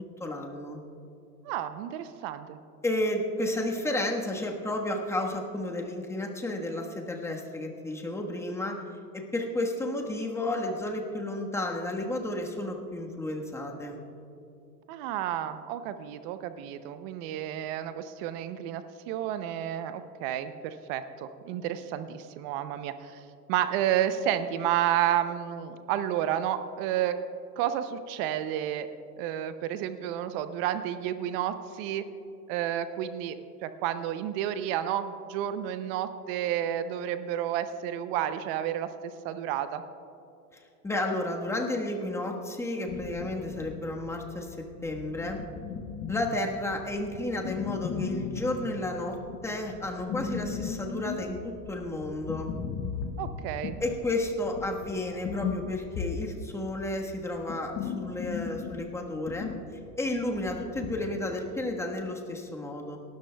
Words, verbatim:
tutto l'anno. Ah, interessante. E questa differenza c'è proprio a causa appunto dell'inclinazione dell'asse terrestre che ti dicevo prima e per questo motivo le zone più lontane dall'equatore sono più influenzate. Ah, ho capito, ho capito. Quindi è una questione di inclinazione. Okay, perfetto. Interessantissimo, mamma mia. Ma, ehm, senti, ma, mhmm, allora, no, ehm, cosa succede, ehm, per esempio, non lo so, durante gli equinozi, ehm, quindi cioè quando in teoria, no, giorno e notte dovrebbero essere uguali, cioè avere la stessa durata. Beh, allora durante gli equinozi, che praticamente sarebbero a marzo e settembre, la Terra è inclinata in modo che il giorno e la notte hanno quasi la stessa durata in tutto il mondo. Okay. E questo avviene proprio perché il Sole si trova sulle sull'equatore e illumina tutte e due le metà del pianeta nello stesso modo.